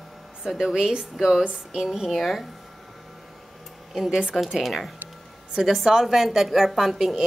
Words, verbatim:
So the waste goes in here, in this container. So the solvent that we are pumping in